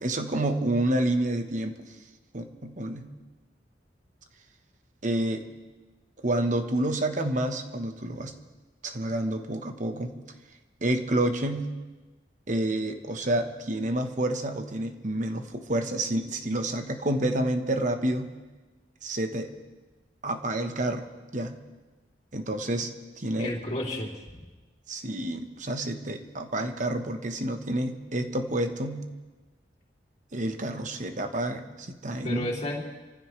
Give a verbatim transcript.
Eso es como una línea de tiempo. Ponle. Eh, cuando tú lo sacas más, cuando tú lo vas sacando poco a poco, el cloche, eh, o sea, tiene más fuerza o tiene menos fuerza. Si, si lo sacas completamente rápido, se te apaga el carro, ¿ya? Entonces, El tiene... cloche. Si, o sea, se te apaga el carro porque si no tienes esto puesto, el carro se te apaga. Si estás Pero en... esa,